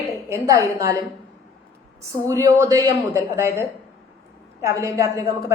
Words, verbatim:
എന്തായിരുന്നാലും സൂര്യോദയം മുതൽ, അതായത് രാവിലെയും രാത്രിയൊക്കെ നമുക്ക്